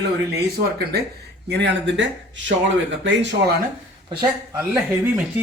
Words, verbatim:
ഒരു lace work ഉണ്ട്. ഇങ്ങനെയാണ് ഇതിന്റെ ഷോൾ വരുന്നത്. പ്ലെയിൻ ഷോളാണ്, പക്ഷെ നല്ല ഹെവി മെറ്റീരിയൽ